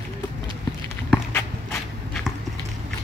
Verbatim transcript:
(no speech)